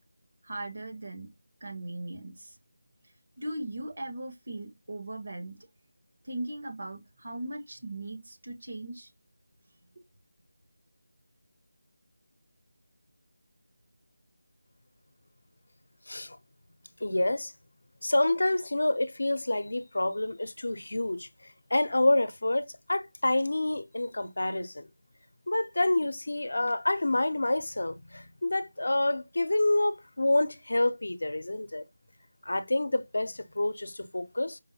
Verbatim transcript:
harder than convenience. Do you ever feel overwhelmed thinking about how much needs to change? Yes, sometimes you know it feels like the problem is too huge and our efforts are tiny in comparison. But then you see, uh, I remind myself that uh, giving up won't help either, isn't it? I think the best approach is to focus